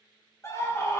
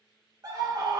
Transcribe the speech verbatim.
(no speech)